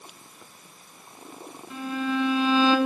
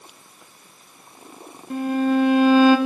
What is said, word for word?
(no speech)